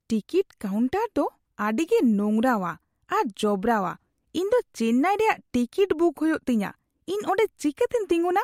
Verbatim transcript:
Ticket counter ᱫᱚ ᱟᱹᱰᱤᱜᱮ ᱱᱳᱝᱨᱟᱣᱟ ᱟᱨ ᱡᱚᱵᱨᱟᱣᱟ ᱾ ᱤᱧ ᱫᱚ ᱪᱮᱱᱱᱟᱭ ᱨᱮᱭᱟᱜ ᱴᱤᱠᱤᱴ ᱵᱩᱠ ᱦᱩᱭᱩᱜ ᱛᱤᱧᱟᱹ, ᱤᱧ ᱚᱸᱰᱮ ᱪᱤᱠᱟᱹᱛᱤᱧ ᱛᱤᱸᱜᱩᱱᱟ ?